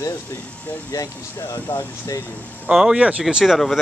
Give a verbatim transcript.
There's the Yankee uh, Dodger Stadium. Oh yes, you can see that over there.